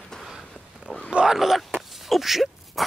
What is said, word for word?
Oh God, look at, oh shit.